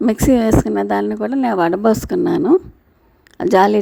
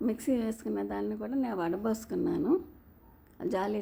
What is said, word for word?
Mixie వేసుకున్న దాన్ని కూడా నేను వడబోసుకున్నాను. జాలి